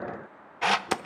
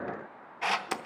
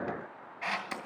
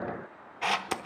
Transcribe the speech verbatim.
(no speech)